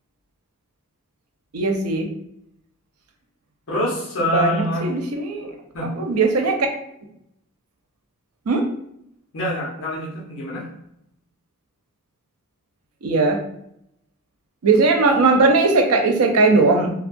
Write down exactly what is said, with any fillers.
Iya sih. Terus Banyak sih di sini, apa, eh, biasanya kayak hmm? nggak nggak nggak lanjutin gimana? Iya. Biasanya no- nontonnya isekai isekai doang.